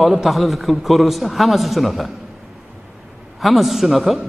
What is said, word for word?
olib tahlil ko'rilsa, hammasi shunaqa. Hammasi shunaqa.